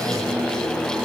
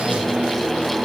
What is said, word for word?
(no speech)